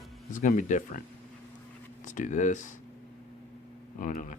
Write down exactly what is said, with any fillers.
This is going to be different. Let's do this. Oh no, I